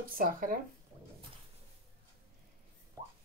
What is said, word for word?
сахара,